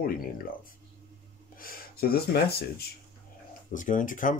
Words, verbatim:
falling in love. So this message is going to come